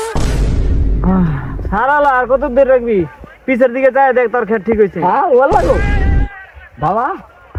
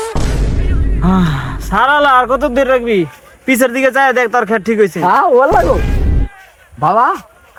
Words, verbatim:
সারালা আর কত দূর রাখবি? পিছের দিকে যায় দেখ, তোর খেট ঠিক হয়েছে। হ্যাঁ, ওর লাগো বাবা।